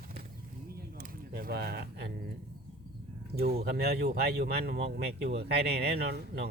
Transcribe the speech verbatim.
แบบว่าอันอยู่คำนี้อยู่พายอยู่มันมองแม็กอยู่ใครแน่แน่นอนน้อง